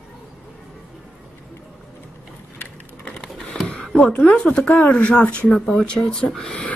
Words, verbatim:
Вот, у нас вот такая ржавчина получается.